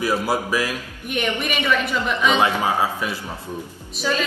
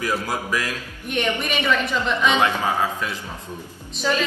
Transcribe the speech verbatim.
Be a mukbang. Yeah, we didn't do our intro, but um, like my, I finished my food. Show them.